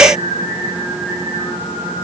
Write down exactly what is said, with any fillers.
(no speech)